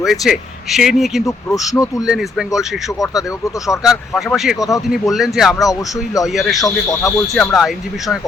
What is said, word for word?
রয়েছে সে নিয়ে কিন্তু প্রশ্ন তুললেন ইস্টবেঙ্গল শীর্ষকর্তা দেবব্রত সরকার। পাশাপাশি একথাও তিনি বললেন যে আমরা অবশ্যই লয়ারের সঙ্গে কথা বলছি, আমরা আইনজীবীর সঙ্গে